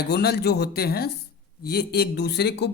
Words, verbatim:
diagonal जो होते हैं ये एक दूसरे को